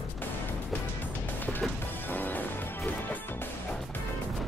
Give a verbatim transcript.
(no speech)